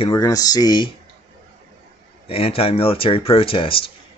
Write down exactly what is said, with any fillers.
and we're going to see the anti-military protest.